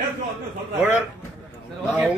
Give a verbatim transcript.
தோழர்